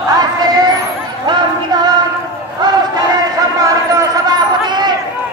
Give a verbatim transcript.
আজকে